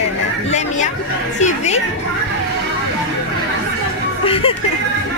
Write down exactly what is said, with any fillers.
Lemia T V.